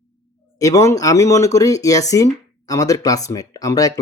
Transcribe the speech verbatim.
এবং আমি মনে করি ইয়াসিন আমাদের ক্লাসমেট, আমরা এক